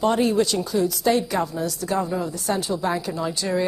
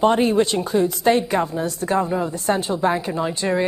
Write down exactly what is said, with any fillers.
body which includes state governors, the governor of the Central Bank of Nigeria,